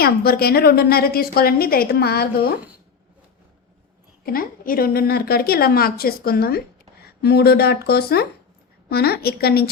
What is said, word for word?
ఎవరికైనా రెండున్నర తీసుకోవాలండి, ఇదైతే మారదు. ఓకేనా, ఈ రెండున్నర కాడికి ఇలా మార్క్ చేసుకుందాం. మూడో డాట్ కోసం మనం ఇక్కడి నుంచి